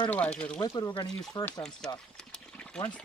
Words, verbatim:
fertilizer, the liquid we're going to use first on stuff. Once